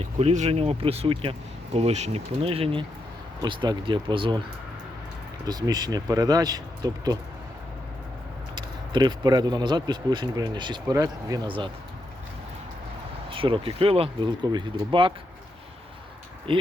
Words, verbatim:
Куліс в ньому присутня, повишені, понижені. Ось так діапазон розміщення передач. Тобто три вперед, одна назад, плюс повишені пониження, шість вперед, дві назад. Широкі крила, додатковий гідробак.